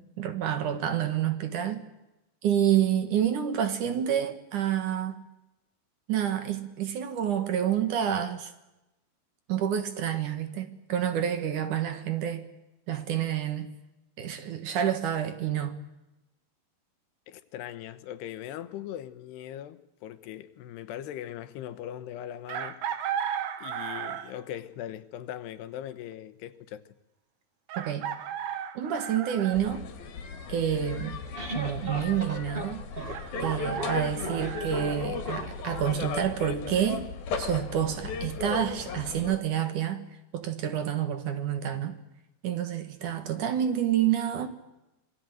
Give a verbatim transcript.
va rotando en un hospital. Y, y vino un paciente a, nada, hi- hicieron como preguntas un poco extrañas, ¿viste? Que uno cree que capaz la gente las tiene en, eh, ya lo sabe y no. Extrañas, ok, me da un poco de miedo porque me parece que me imagino por dónde va la mano. Y, ok, dale, contame, contame qué, qué escuchaste. Ok, un paciente vino eh, como muy indignado eh, a decir que, a, a consultar por qué su esposa estaba haciendo terapia, justo estoy rotando por salud mental, ¿no? Entonces estaba totalmente indignado